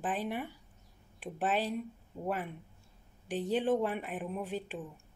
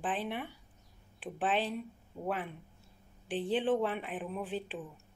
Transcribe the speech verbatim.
Binder to bind one. The yellow one, I remove it to